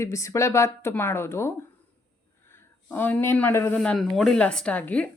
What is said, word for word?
ಬಿಸಿಬೇಳೆ ಬಾತ್ ಮಾಡೋದು ಇನ್ನೇನು ಮಾಡಿರೋದು ನಾನು ನೋಡಿಲ್ಲ ಅಷ್ಟಾಗಿ.